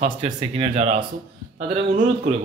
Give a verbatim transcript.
first year second year যারা আসো তাদের আমি অনুরোধ করে